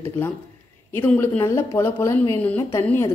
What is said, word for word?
எடுத்துக்கலாம். இது உங்களுக்கு நல்ல பொல பொலன்னு வேணும்னா தண்ணி அது